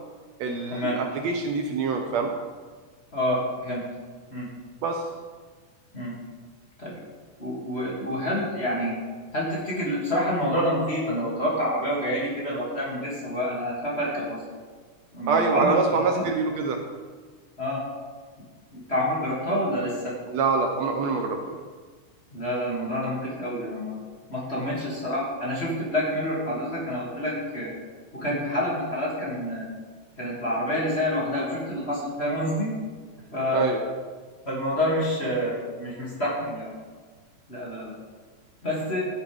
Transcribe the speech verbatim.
الابلكيشن دي في نيويورك، فاهم؟ اه فهمت. بس امم طيب وهل يعني هل تفتكر بصراحه الموضوع ده مخيف؟ انا لو طلبت عربيه وجايه لي كده لوحدها من لسه بقى انا هخاف اركب اصلا. ايوه انا بسمع ناس كتير بيقولوا كده. اه انت عمرك جربتها ولا لسه؟ لا لا عمري ما جربتها. لا لا الموضوع ده مخيف قوي، ما اطمنش الصراحه. انا شفت بلاك ميرور حضرتك، انا قلت لك، وكان حلقه من الحلقات كان كانت العربيه اللي سايقه لوحدها وشفت اللي حصل، فاهم قصدي؟ ف... ايوه فالموضوع مش مش مستحمل يعني. لا لا لا بس